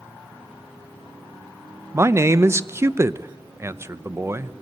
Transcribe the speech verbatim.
"My name is Cupid," answered the boy.